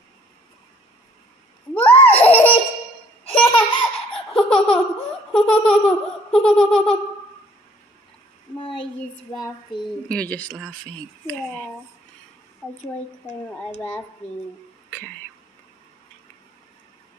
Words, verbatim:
What? Mom, you're just laughing. You're just laughing. Okay. Yeah. I joy I'm laughing. Okay.